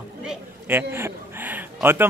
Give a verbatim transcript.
네. 예. 어떤